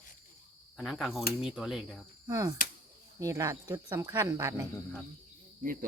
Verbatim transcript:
ผนังกลางห้องนี้มีตัวเลขเลยครับอืมนี่ล่ะจุดสำคัญบาดนี้ครับนี่ตัว